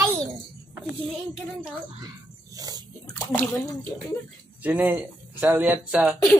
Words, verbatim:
Sini, saya lihat Sal.